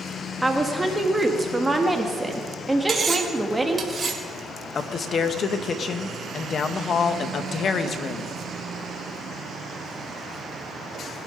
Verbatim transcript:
I was hunting roots for my medicine and just went to the wedding. Up the stairs to the kitchen and down the hall and up to Harry's room.